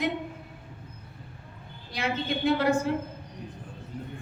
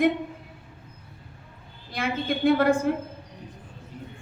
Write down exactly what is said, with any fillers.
यहाँ की कितने बरस में